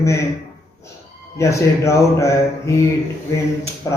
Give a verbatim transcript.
में जैसे ड्राउट है, हीट, विंड,